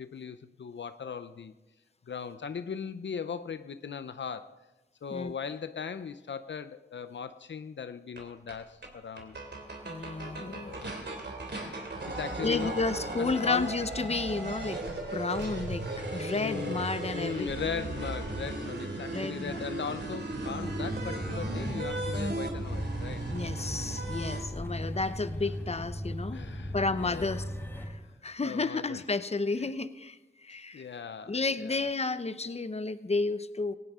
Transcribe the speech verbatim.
people use it to water all the grounds, and it will be evaporate within an hour. So Mm. while the time we started uh, marching, there will be no dash around. It's actually, you Like know, the school that's all. grounds used to be, you know, like brown, like red mud and Mm, everything. red mud, red mud. It's actually Red red, mud. and also on that particular day you have to wear white and white, right? Yes, yes. Oh my God, that's a big task, you know, for our mothers, Yes. Oh my God. especially. Yeah, Like yeah. they are literally, you know, like they used to